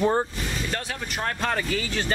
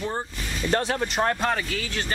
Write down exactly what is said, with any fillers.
work. It does have a tripod of gauges